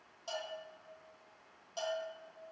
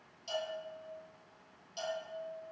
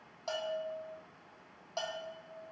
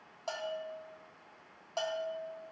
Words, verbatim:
(no speech)